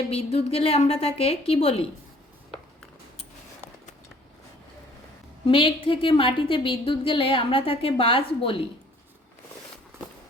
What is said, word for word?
বিদ্যুৎ গেলে আমরা তাকে কি বলি? মেঘ থেকে মাটিতে বিদ্যুৎ গেলে আমরা তাকে বাজ বলি।